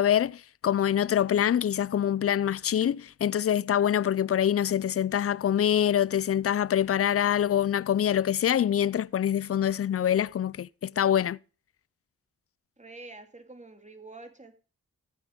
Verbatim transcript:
ver como en otro plan, quizás como un plan más chill, entonces está bueno porque por ahí no sé, te sentás a comer o te sentás a preparar algo, una comida, lo que sea, y mientras pones de fondo esas novelas, como que está buena. Re, hacer como un rewatch